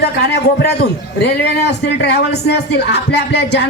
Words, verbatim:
खाण्या कोपऱ्यातून रेल्वेने असतील ट्रॅव्हल्सने असतील आपल्या आपल्या जान